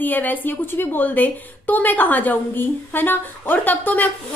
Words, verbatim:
है वैसी है, कुछ भी बोल दे तो मैं कहाँ जाऊंगी, है ना। और तब तो मैं